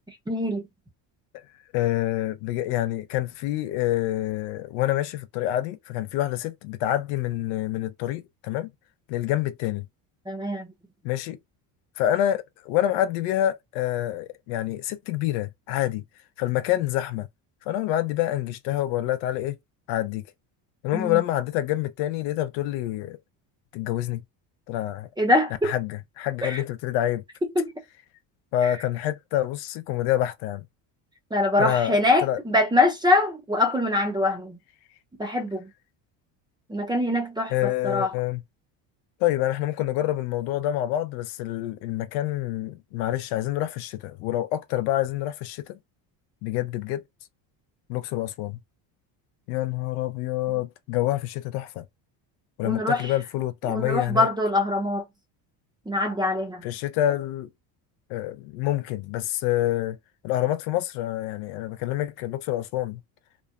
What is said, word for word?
احكيلي. آه بج- يعني كان في آه وانا ماشي في الطريق عادي، فكان في واحده ست بتعدي من من الطريق، تمام، للجنب التاني. تمام. ماشي. فانا وانا معدي بيها، آه يعني ست كبيره عادي، فالمكان زحمه. فانا وانا معدي بقى انجشتها وبقول لها تعالي ايه اعديك. المهم مم. لما عديت على الجنب التاني لقيتها بتقول لي تتجوزني. قلت لها ايه ده؟ يا حاجه حاجه اللي انت بتقولي ده عيب. فكان حته بصي كوميديا بحته يعني. لا، انا قلت بروح لها قلت هناك لها بتمشى واكل من عند وهمي. بحبه. المكان هناك تحفة الصراحة. آه طيب يعني احنا ممكن نجرب الموضوع ده مع بعض، بس ال- المكان معلش عايزين نروح في الشتاء، ولو اكتر بقى عايزين نروح في الشتاء بجد بجد. الأقصر وأسوان، يا نهار أبيض جواها في الشتاء تحفة. ولما بتاكل بقى ونروح الفول ونروح والطعمية برضو هناك الأهرامات، نعدي عليها. في الشتاء. آه، ممكن، بس آه، الأهرامات في مصر، آه، يعني أنا بكلمك الأقصر وأسوان.